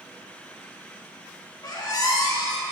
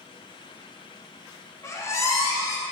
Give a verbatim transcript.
(no speech)